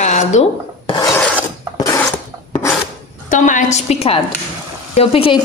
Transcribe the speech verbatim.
tomate picado. Eu piquei